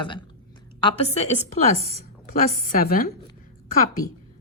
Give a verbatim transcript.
seven. Opposite is plus. Plus seven. Copy.